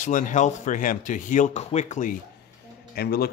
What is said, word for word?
excellent health for him to heal quickly. And we look